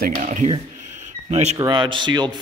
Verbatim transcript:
thing out here. Nice garage, sealed